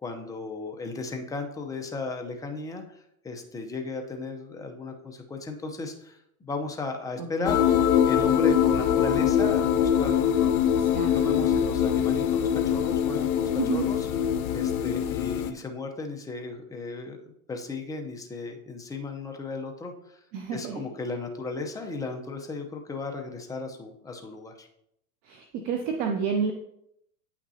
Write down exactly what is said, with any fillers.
cuando el desencanto de esa lejanía, este, llegue a tener alguna consecuencia. Entonces, vamos a a esperar. El hombre por naturaleza busca lo vemos en los animalitos, los cachorros juegan con los cachorros, este, y y se muerden y se, eh, persiguen y se enciman uno arriba del otro. Es como que la naturaleza, y la naturaleza yo creo que va a regresar a su a su lugar. ¿Y crees que también